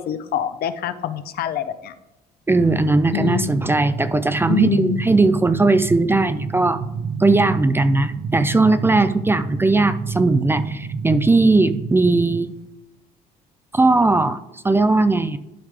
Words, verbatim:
ซื้อของได้ค่าคอมมิชชั่นอะไรแบบเนี้ยเอออันนั้นน่ะก็น่าสนใจแต่กว่าจะทำให้ดึงให้ดึงคนเข้าไปซื้อได้เนี่ยก็ก็ยากเหมือนกันนะแต่ช่วงแรกๆทุกอย่างมันก็ยากเสมอแหละอย่างพี่มีข้อเขาเรียกว่าไง